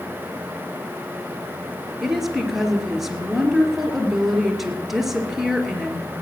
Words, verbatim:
It is because of his wonderful ability to disappear in an